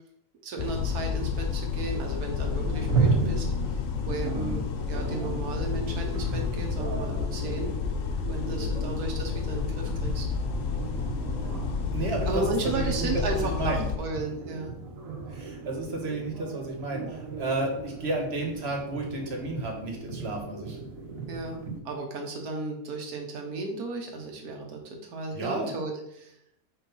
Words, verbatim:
zu einer Zeit ins Bett zu gehen, also wenn du dann wirklich müde bist, wo eben ja, die normale Menschheit ins Bett geht, sagen wir mal um zehn, wenn das dadurch das wieder in den Griff kriegst. Nee, aber aber manche Leute sind einfach Nachteulen. Ja. Das ist tatsächlich nicht das, was ich meine. Äh, ich gehe an dem Tag, wo ich den Termin habe, nicht ins Schlafen. Also ich, Ja, aber kannst du dann durch den Termin durch? Also ich wäre da total ja, hirntot.